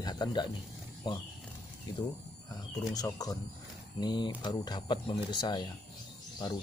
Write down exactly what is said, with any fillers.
Kelihatan enggak nih? Wah, itu nah, burung sogon. Ini baru dapat pemirsa ya. Baru